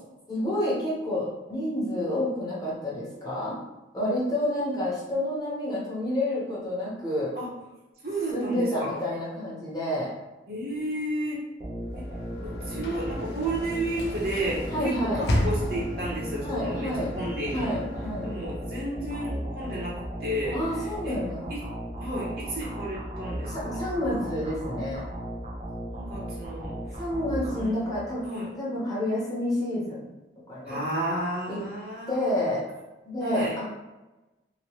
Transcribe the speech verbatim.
すごい結構人数多くなかったですか？割となんか人の波が途切れることなくそうだったんで住んですか？たみたいな感じで。ええ。え、私はなんかゴールデンウィークで結構はいはい。覚悟して行ったんですよ。そはいのめっちゃはい。混んでいるの。はいはい。でも全然混んでなくて、ああ、そうなえ、んだ。いはい、いつ行かれたんですさ、か？さんがつですね。さんがつの、3月、だからた、はい。多分春休みシーズンとかに行っああ、て、で、はい。あ、